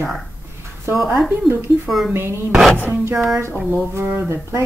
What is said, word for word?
jar. So I've been looking for many mason jars all over the place.